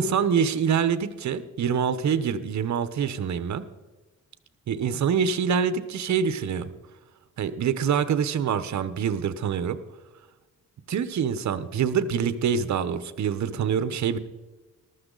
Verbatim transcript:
İnsan yaşı ilerledikçe yirmi altıya girdi. yirmi altı yaşındayım ben. Ya insanın yaşı ilerledikçe şey düşünüyor. Hani bir de kız arkadaşım var şu an bir yıldır tanıyorum. Diyor ki insan bir yıldır birlikteyiz daha doğrusu. Bir yıldır tanıyorum şey